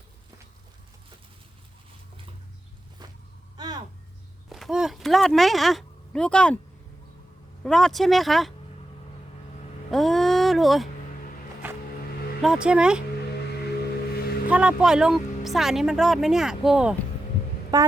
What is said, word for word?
อ้าวเออรอดไหมอะดูก่อนรอดใช่ไหมคะเออลูกเอ้ยรอดใช่ไหมถ้าเราปล่อยลงสระนี้มันรอดไหมเนี่ยโธ่ปลา